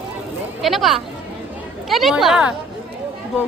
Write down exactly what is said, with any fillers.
কেনেকুৱা কেনেকুৱা